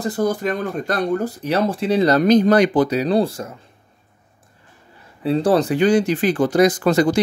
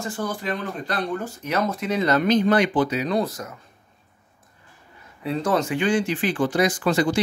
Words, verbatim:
esos dos triángulos rectángulos y ambos tienen la misma hipotenusa. Entonces yo identifico tres consecutivos.